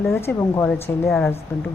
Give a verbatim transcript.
লেগেছে এবং ঘরে ছেলে আর হাজব্যান্ডও